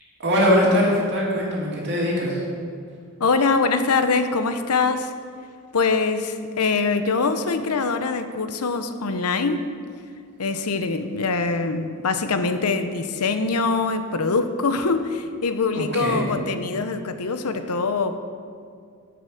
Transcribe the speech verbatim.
Hola, buenas tardes, ¿qué tal? Cuéntame, ¿qué te dedicas? Hola, buenas tardes, ¿cómo estás? Pues eh, yo soy creadora de cursos online, es decir, eh, básicamente diseño, produzco y Ok, publico contenidos educativos, sobre todo